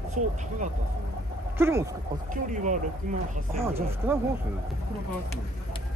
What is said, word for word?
そう高かったですね。距離も少距離はろくまんはっせんえん。ああ、じゃあ少ない方ですね。この価格